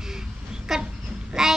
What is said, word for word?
กดไล